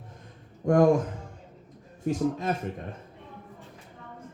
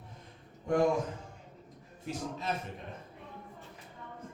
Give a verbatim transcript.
Well, if he's from Africa,